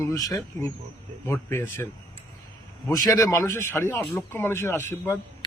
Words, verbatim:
পুরুষে তিনি ভোট পেয়েছেন। বসিরহাটের মানুষের সাড়ে আট লক্ষ মানুষের আশীর্বাদ